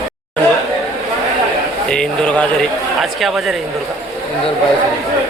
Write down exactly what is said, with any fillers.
ये इंदौर गाजर है। आज क्या बाजार है इंदौर का? इंदौर बाईस